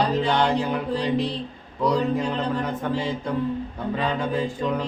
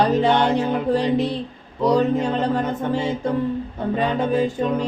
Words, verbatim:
ഞങ്ങൾക്ക് വേണ്ടി ഇപ്പോഴും ഞങ്ങളുടെ മരണസമയത്തും തമ്പുരാന്റെ അപേക്ഷിച്ചുകൊള്ളണമേ.